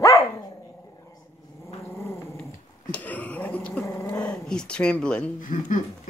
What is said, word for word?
He's trembling.